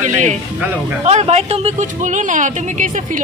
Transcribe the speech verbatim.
के लिए। कल होगा। और भाई तुम भी कुछ बोलो ना, तुम्हें कैसा फील